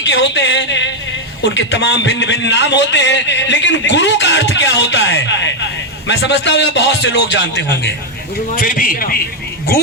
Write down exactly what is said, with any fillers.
के होते हैं, उनके तमाम भिन्न भिन्न नाम होते हैं, लेकिन गुरु का अर्थ क्या होता है मैं समझता हूँ बहुत से लोग जानते होंगे। फिर भी